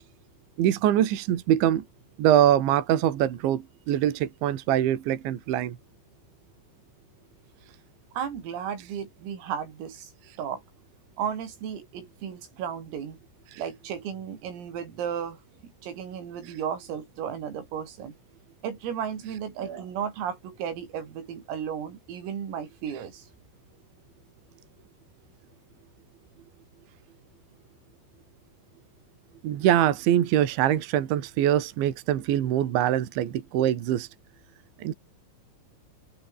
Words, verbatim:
These conversations become the markers of that growth, little checkpoints where you reflect and refine. I'm glad that we had this talk. Honestly, it feels grounding, like checking in with the checking in with yourself through another person. It reminds me that I do not have to carry everything alone, even my fears. Yeah, same here. Sharing strengthens fears, makes them feel more balanced, like they coexist. And